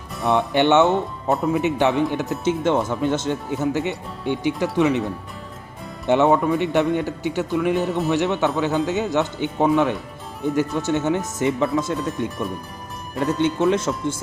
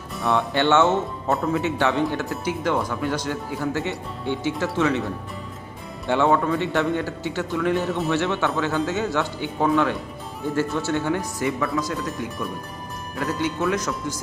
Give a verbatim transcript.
Allow automatic dubbing, এটাতে tick দেওয়া আছে, আপনি জাস্ট এখান থেকে এই টিকটা তুলে নেবেন। অ্যালাউ অটোমেটিক ডাবিং এটা টিকটা তুলে নিলে এরকম হয়ে যাবে। তারপর এখান থেকে জাস্ট এই কর্নারে এই দেখতে পাচ্ছেন এখানে সেভ বাটন আছে, এটাতে ক্লিক করবেন। এটাতে ক্লিক করলে সব কিছু